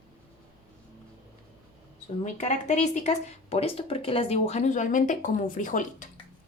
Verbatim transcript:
Son muy características por esto, porque las dibujan usualmente como un frijolito.